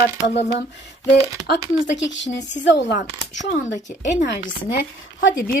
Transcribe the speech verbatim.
alalım ve aklınızdaki kişinin size olan şu andaki enerjisine hadi bir